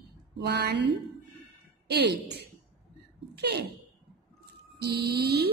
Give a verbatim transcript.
one eight. Okay. E